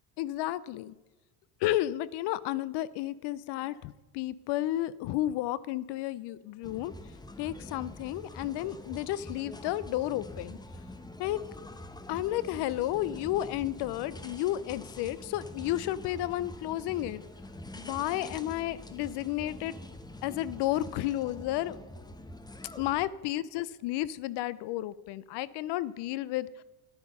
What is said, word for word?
Exactly. But you know, another ache is that people who walk into your u- room take something and then they just leave the door open. Like, I'm like, hello, you entered, you exit, so you should be the one closing it. Why am I designated as a door closer? My peace just leaves with that door open. I cannot deal with